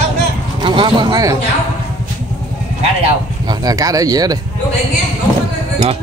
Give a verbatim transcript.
Không không không. Cá đây đâu? Rồi, cá để dĩa đi. Rồi.